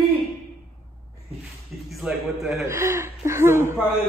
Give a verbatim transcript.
He's like, what the heck? So we're probably